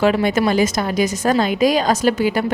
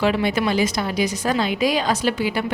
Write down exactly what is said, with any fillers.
తొక్కడం అయితే మళ్ళీ స్టార్ట్ చేసేసా. నైటే అసలు పీఠం